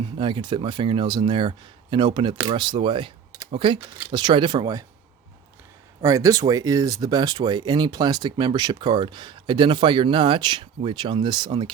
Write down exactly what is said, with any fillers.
I can fit my fingernails in there and open it the rest of the way. Okay, let's try a different way. All right, this way is the best way. Any plastic membership card. Identify your notch, which on this on the